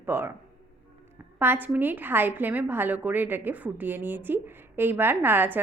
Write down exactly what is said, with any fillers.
পর পাঁচ minute high ফ্লেমে ভালো করে এটাকে ফুটিয়ে নিয়েছি। এইবার নাড়াচাড়া